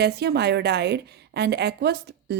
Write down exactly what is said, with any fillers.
potassium iodide and aqueous